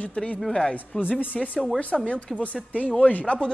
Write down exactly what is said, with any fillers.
de três mil reais. Inclusive, se esse é o orçamento que você tem hoje para poder